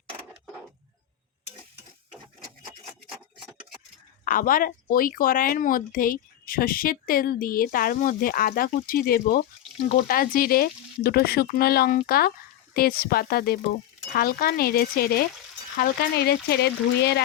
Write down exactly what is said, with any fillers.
আবার ওই কড়াইয়ের মধ্যেই সর্ষের তেল দিয়ে তার মধ্যে আদা কুচি দেব, গোটা জিরে, দুটো শুকনো লঙ্কা, তেজপাতা দেব। হালকা নেড়ে চেড়ে হালকা নেড়ে চেড়ে ধুয়ে